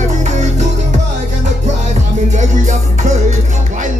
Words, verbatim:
Every day to the right and the price. I'm in love, we have to pay.